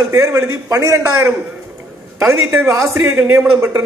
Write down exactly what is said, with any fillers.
தேர்வு எழுதி பன்னிரண்டாயிரம் தகுதி தேர்வு ஆசிரியர்கள் நியமனம் பெற்ற